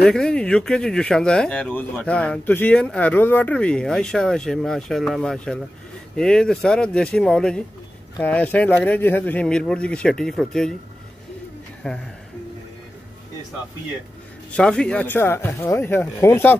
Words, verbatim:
देख रहे जी यूके च जुश आंदा है रोज वाटर। हाँ तुसी रोज वाटर भी अच्छा अच्छा माशाल्लाह माशाल्लाह। ये तो सारा देसी माहौल है जी। हाँ ऐसा ही लग रहा है जैसे तुसी मीरपुर की किसी हट्टी च खड़ोते हो जी। हाँ ये साफी है साफी अच्छा खून साफ